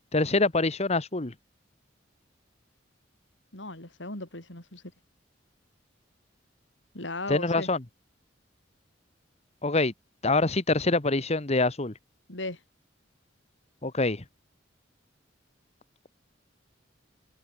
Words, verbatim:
Tercera aparición azul. No, la segunda aparición azul sería. La A Tenés o C. razón. Ok, ahora sí, tercera aparición de azul. B. Ok.